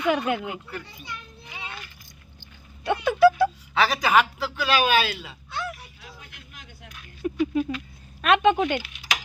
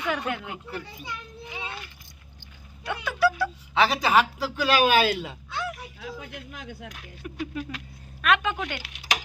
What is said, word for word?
अगं ते हात नको लावा आईला. आप्पा कुठे?